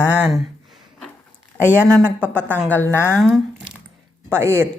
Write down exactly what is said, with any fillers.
Ayan. Ayan ang nagpapatanggal ng pait.